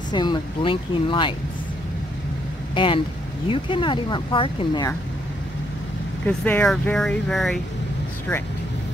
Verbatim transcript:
Soon with blinking lights, and you cannot even park in there because they are very, very strict.